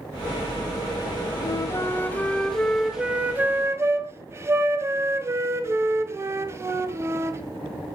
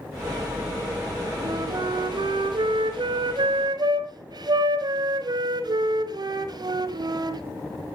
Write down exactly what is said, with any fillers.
(no speech)